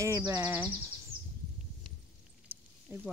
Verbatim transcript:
Eh ben... Et voilà.